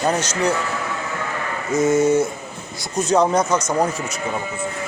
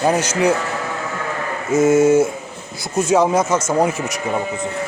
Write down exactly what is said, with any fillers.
Yani şimdi ee, şu kuzuyu almaya kalksam on iki buçuk lira bu kuzu.